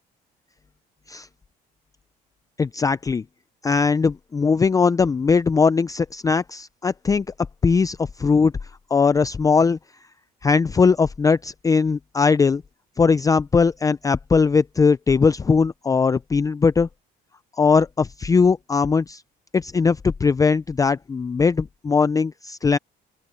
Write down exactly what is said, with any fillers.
Exactly. And moving on the mid morning snacks, I think a piece of fruit or a small handful of nuts in ideal. For example, an apple with a tablespoon or peanut butter or a few almonds. It's enough to prevent that mid morning slump